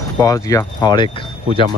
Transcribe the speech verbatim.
पहुंच गया और एक पूजा